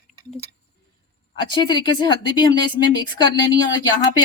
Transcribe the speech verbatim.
अच्छे तरीके से हल्दी भी हमने इसमें मिक्स कर लेनी है और यहाँ पे